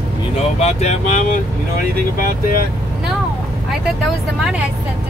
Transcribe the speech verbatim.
You know about that, Mama? You know anything about that? No. I thought that was the money I sent to